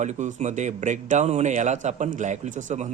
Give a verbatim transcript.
मॉलिक्युल्समध्ये breakdown होणे यालाच आपण ग्लायकोलिसिस असं म्हणतो.